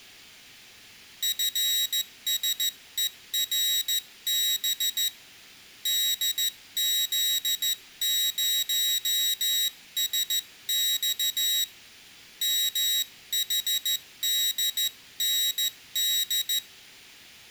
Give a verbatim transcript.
(no speech)